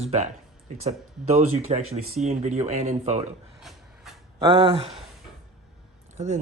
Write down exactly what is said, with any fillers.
is bad, except those you can actually see in video and in photo. Uh, other than